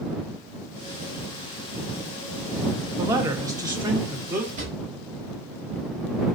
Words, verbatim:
The latter is to strengthen both